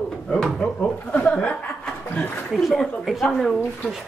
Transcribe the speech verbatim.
Oh, oh, oh. Est-qu'il est où que je